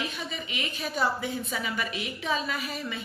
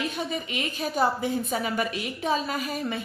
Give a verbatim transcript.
अगर एक है तो आपने हिस्सा नंबर एक डालना है, मैं